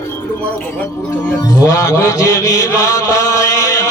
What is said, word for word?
વાઘ જેવી માતાએ